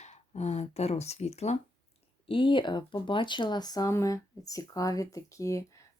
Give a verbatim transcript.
Таро світла. І побачила саме цікаві такі